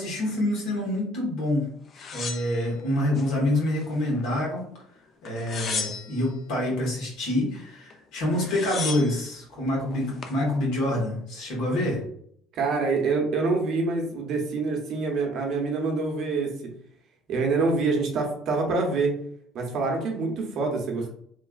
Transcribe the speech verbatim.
Assisti um filme no cinema muito bom. É, uma, uns amigos me recomendaram é, e eu parei para assistir. Chama Os Pecadores, com Michael B, Michael B. Jordan. Você chegou a ver? Cara, eu, eu não vi, mas o The Sinner, sim, a minha, a minha mina mandou ver esse. Eu ainda não vi, a gente tá, tava pra ver. Mas falaram que é muito foda, você gostou?